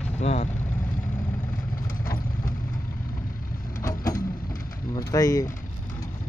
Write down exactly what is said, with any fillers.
बताइए।